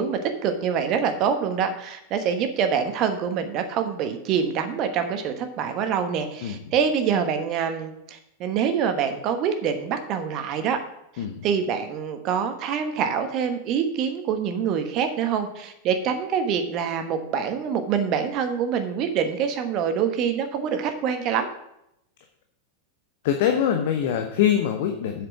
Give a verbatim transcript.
mà tích cực như vậy rất là tốt luôn đó. Nó sẽ giúp cho bản thân của mình nó không bị chìm đắm ở trong cái sự thất bại quá lâu nè. Ừm. Thế bây giờ bạn, à, nếu như mà bạn có quyết định bắt đầu lại đó, Ừm. thì bạn có tham khảo thêm ý kiến của những người khác nữa hông? Để tránh cái việc là một bản một mình bản thân của mình quyết định cái xong rồi đôi khi nó không có được khách quan cho lắm. Thực tế với mình bây giờ khi mà quyết định